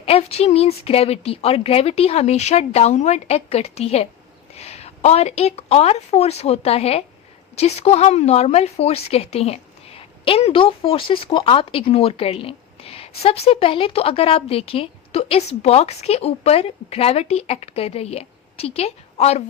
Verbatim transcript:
F G means gravity, और gravity हमेशा downward act करती है। और एक और फोर्स होता है जिसको हम नॉर्मल फोर्स कहते हैं। इन दो फोर्सेस को आप इग्नोर कर लें। सबसे पहले तो अगर आप देखें तो इस बॉक्स के ऊपर ग्रेविटी एक्ट कर रही है, ठीक है, और